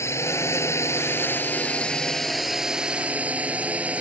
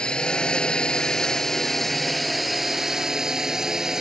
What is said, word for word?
(no speech)